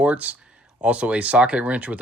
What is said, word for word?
ports. Also a socket wrench with